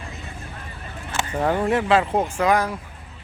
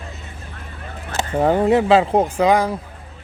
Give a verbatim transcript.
สนามโรงเรียนบ้านโคกสว่าง